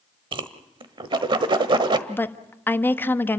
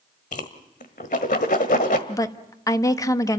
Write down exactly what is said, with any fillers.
But I may come again